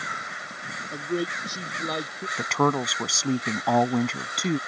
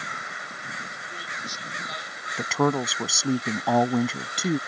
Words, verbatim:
The turtles were sleeping all winter, too.